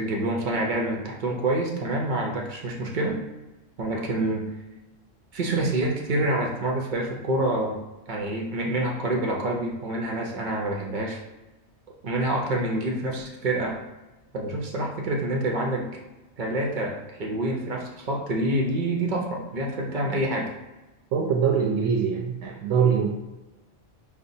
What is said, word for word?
تجيب لهم صانع لعب تحتهم كويس تمام، ما عندكش مش مشكلة. ولكن في ثلاثيات كتير على تتمرس في تاريخ الكورة، يعني من- منها قريب إلى قلبي ومنها ناس أنا ما بحبهاش ومنها أكتر من جيل في نفس الفرقة. فبشوف الصراحة فكرة إن أنت يبقى عندك ثلاثة حلوين في نفس الخط، دي دي دي طفرة، دي هتخليك تعمل أي حاجة. هو في الدوري الانجليزي يعني يعني في الدوري